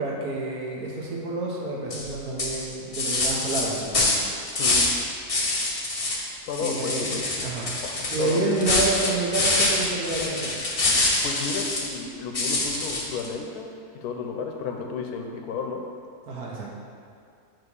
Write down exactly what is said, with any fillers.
para que estos símbolos representan también determinadas palabras. Sí. Todo sí, bonito. Ajá. Y de ahí el lado de la comunidad, ¿qué tenemos que hacer? Pues mira, lo que viene junto a Sudamérica y todos los lugares, por ejemplo, tú dices en Ecuador, ¿no? Ajá, exacto.